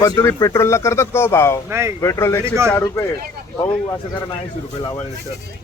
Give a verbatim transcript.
पण तुम्ही पेट्रोलला करतात का भाव? नाही, पेट्रोल एकशे चार रुपये भाऊ, असं करा ना ऐंशी रुपये लावायला.